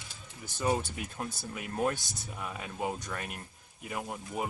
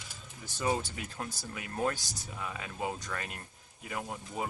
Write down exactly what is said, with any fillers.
the soil to be constantly moist uh, and well draining. You don't want water